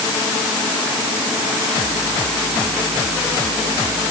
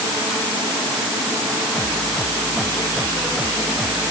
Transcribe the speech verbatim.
(no speech)